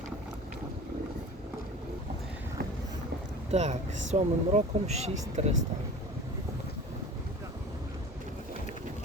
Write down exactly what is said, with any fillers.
Так, з сьомим роком шість триста.